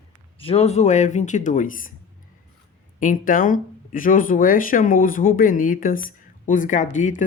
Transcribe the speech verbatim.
Josué vinte e dois. Então Josué chamou os rubenitas, os gaditas,